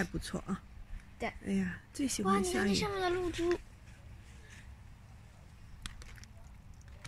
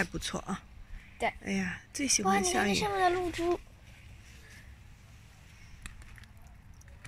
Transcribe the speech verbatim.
还不错啊。对。哎呀，最喜欢下雨。上面的露珠。